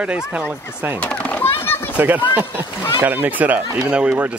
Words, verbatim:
Our days kind of look the same. So got got to mix it up, even though we were just